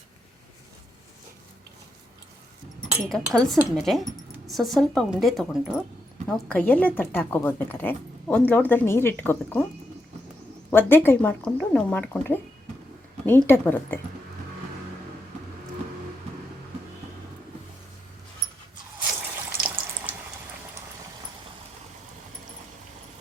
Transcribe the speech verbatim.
ಈಗ ಕಲಸಿದ್ಮೇಲೆ ಸ್ವಲ್ಪ ಸ್ವಲ್ಪ ಉಂಡೆ ತೊಗೊಂಡು ನಾವು ಕೈಯಲ್ಲೇ ತಟ್ಟೆ ಹಾಕ್ಕೋಬೋದು. ಬೇಕಾದ್ರೆ ಒಂದು ಲೋಟದಲ್ಲಿ ನೀರು ಇಟ್ಕೋಬೇಕು. ಒದ್ದೆ ಕೈ ಮಾಡಿಕೊಂಡು ನಾವು ಮಾಡಿಕೊಂಡ್ರೆ ನೀಟಾಗಿ ಬರುತ್ತೆ.